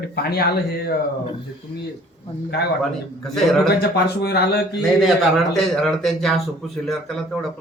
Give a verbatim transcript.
पाणी आलं हे म्हणजे तुम्ही काय वाटतं, लोकांच्या पार्श्वभूमीवर आलं की नाही? आता रडते रडत्यांच्या हसू पुसल्यावर त्याला तेवढं